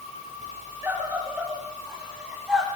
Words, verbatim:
(no speech)